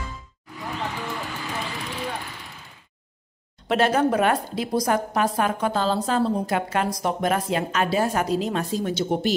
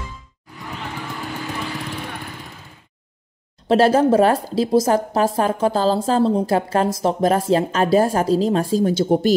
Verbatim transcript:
Pedagang beras di pusat pasar Kota Langsa mengungkapkan stok beras yang ada saat ini masih mencukupi.